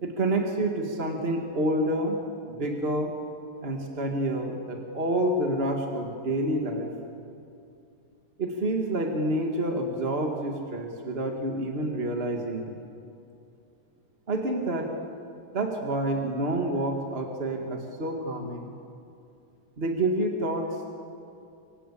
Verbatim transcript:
It connects you to something older, bigger, and steadier than all the rush of daily life. It feels like nature absorbs your stress without you even realizing it. I think that that's why long walks outside are so calming. They give you thoughts